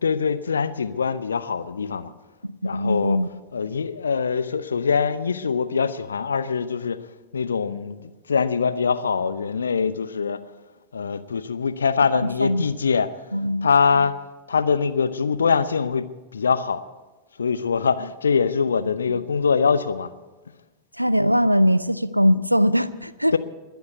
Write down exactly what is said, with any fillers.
对对，自然景观比较好的地方嘛。然后呃一呃首首先一是我比较喜欢，二是就是那种自然景观比较好，人类就是呃就是未开发的那些地界，它它的那个植物多样性会比较好，所以说这也是我的那个工作要求嘛。差点忘了，每次去工作。对。